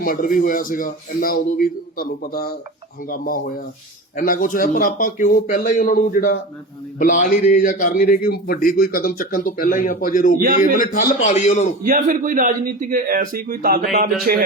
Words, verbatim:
murder ਵੀ ਹੋਇਆ ਸੀਗਾ, ਇੰਨਾ ਉਦੋਂ ਵੀ ਤੁਹਾਨੂੰ ਪਤਾ ਹੰਗਾਮਾ ਹੋਇਆ, ਇੰਨਾ ਕੁਛ ਹੋਇਆ, ਪਰ ਆਪਾਂ ਕਿਉਂ ਪਹਿਲਾਂ ਹੀ ਉਹਨਾਂ ਨੂੰ ਜਿਹੜਾ ਬੁਲਾ ਨਹੀਂ ਰਹੇ ਜਾਂ ਕਰ ਨਹੀਂ ਰਹੇ ਕਿ ਵੱਡੀ ਕੋਈ ਕਦਮ ਚੱਕਣ ਤੋਂ ਪਹਿਲਾਂ ਹੀ ਆਪਾਂ ਜੇ ਰੋਕ ਲਈਏ, ਮਤਲਬ ਠੱਲ ਪਾ ਲਈਏ ਉਹਨਾਂ ਨੂੰ, ਜਾਂ ਫਿਰ ਕੋਈ ਰਾਜਨੀਤਿਕ ਐਸੀ ਕੋਈ ਤਾਕਤ ਪਿੱਛੇ